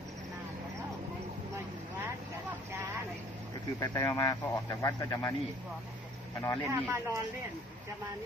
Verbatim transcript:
นานแล้วมาอยู่วัดกับจ้าอะไรก็คือไปไปมาๆพอออกจากวัดก็จะมานี่มานอนเล่นนี่มานอนเล่นจะมา